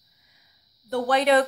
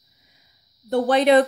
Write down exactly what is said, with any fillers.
The white oak